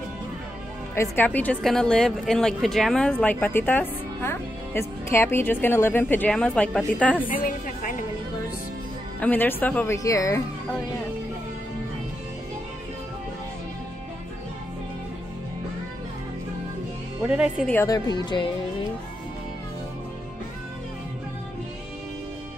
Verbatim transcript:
Is Cappy just gonna live in like pajamas like Patitas? Huh? Is Cappy just gonna live in pajamas like Patitas? I mean, if I find him any clothes. I mean, there's stuff over here. Oh yeah. Where did I see the other P Js?